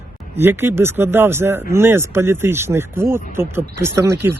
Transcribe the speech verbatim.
який би складався не з політичних квот, тобто представників